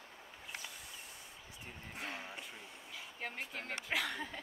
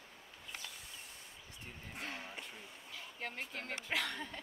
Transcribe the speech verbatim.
Still live on a tree. You're making me